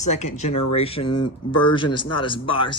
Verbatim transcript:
second generation version. It's not as boxy.